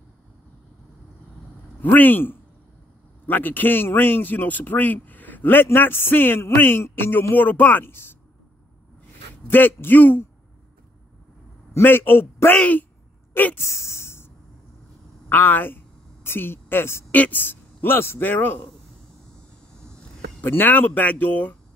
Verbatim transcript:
Reign like a king reigns, you know, supreme. Let not sin reign in your mortal bodies, that you may obey its, I T S, its lust thereof. But now I'm a backdoor